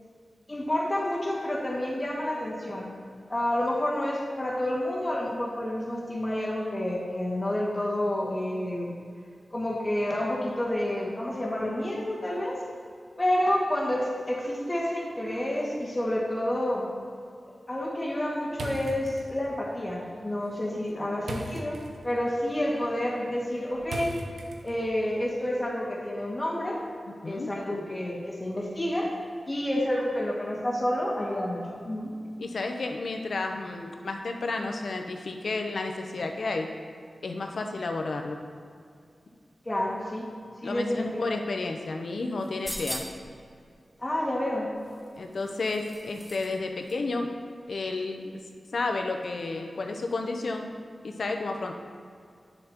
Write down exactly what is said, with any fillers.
importa mucho, pero también llama la atención. A lo mejor no es para todo el mundo, a lo mejor por el mismo estigma hay algo que, que no del todo, eh, como que da un poquito de, ¿cómo se llama?, de miedo tal vez, pero cuando ex existe ese interés y sobre todo, algo que ayuda mucho es la empatía. No sé si haga sentido, pero sí el poder decir, ok, eh, esto es algo que tiene un nombre, es Ujú. algo que, que se investiga y es algo que en lo que no está solo ayuda mucho. Ujú. Y sabes que mientras mm, más temprano se identifique la necesidad que hay, es más fácil abordarlo. Claro, sí, sí, Lo menciono por definitivamente. experiencia. Mi hijo tiene T E A. Ah, ya veo. Entonces, este, desde pequeño, él sabe lo que, cuál es su condición y sabe cómo afrontarlo.